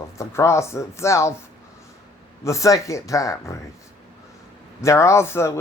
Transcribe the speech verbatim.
the cross itself the second time. They're also